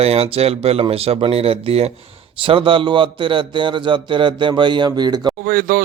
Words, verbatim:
यहाँ चहल पहल हमेशा बनी रहती है। श्रद्धालु आते रहते हैं, रजाते रहते हैं भाई यहाँ भीड़ का। तो भाई दोस्तों